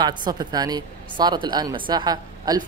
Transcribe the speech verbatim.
بعد الصف الثاني صارت الآن المساحة ألف